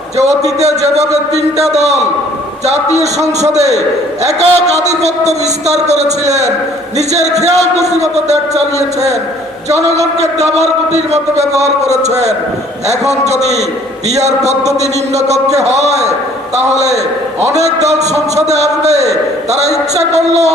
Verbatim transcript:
যে অতীতে যেভাবে তিনটা দল জাতীয় সংসদে একক আধিপত্য বিস্তার করেছিলেন, নিজের খেয়াল খুশি মতো দেশ চালিয়েছেন, জনগণকে দাবার গুটির মতো ব্যবহার করেছেন, এখন যদি বিয়ার পদ্ধতি নিম্নকক্ষে হয় তাহলে অনেক দল সংসদে আসবে, তারা ইচ্ছা করলো